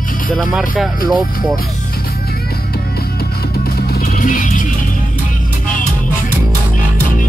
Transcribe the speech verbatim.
de la marca Low Force.